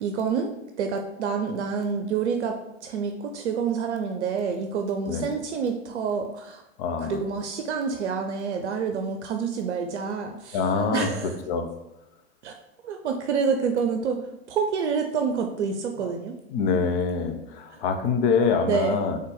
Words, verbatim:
이거는 내가 난, 난 요리가 재밌고 즐거운 사람인데 이거 너무 네. 센티미터 아. 그리고 막 시간 제한에 나를 너무 가두지 말자. 아, 그렇죠. 막 그래서 그거는 또 포기를 했던 것도 있었거든요. 네. 아 근데 아마 네.